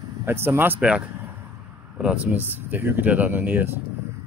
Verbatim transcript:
als der Marsberg. Oder zumindest der Hügel, der da in der Nähe ist.